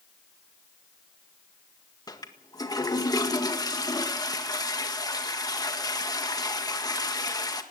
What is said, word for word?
(no speech)